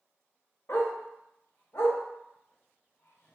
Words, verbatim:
(no speech)